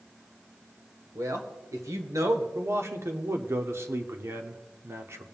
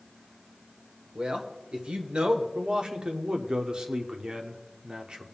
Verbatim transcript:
Well, if you'd known... The Washington would go to sleep again, naturally.